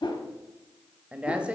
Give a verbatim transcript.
And as I